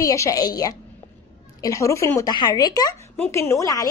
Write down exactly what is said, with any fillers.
هي شقية. الحروف المتحركة ممكن نقول عليها